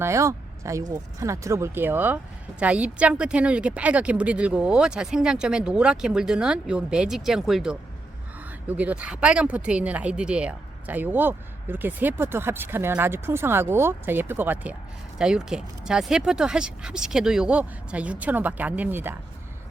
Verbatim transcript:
자, 요거 하나 들어볼게요. 자, 입장 끝에는 이렇게 빨갛게 물이 들고, 자, 생장점에 노랗게 물드는 요 매직젠 골드. 여기도 다 빨간 포트에 있는 아이들이에요. 자, 요거 이렇게 세 포트 합식하면 아주 풍성하고, 자, 예쁠 것 같아요. 자, 요렇게. 자, 세 포트 합식해도 요거, 자, 육천 원 밖에 안 됩니다.